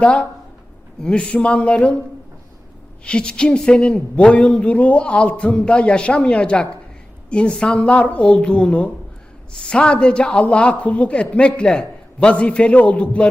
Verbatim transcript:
da Müslümanların hiç kimsenin boyunduruğu altında yaşamayacak insanlar olduğunu, sadece Allah'a kulluk etmekle vazifeli oldukları